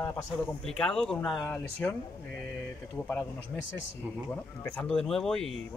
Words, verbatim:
Ha pasado complicado con una lesión, eh, te tuvo parado unos meses y uh-huh. bueno, empezando de nuevo y bueno,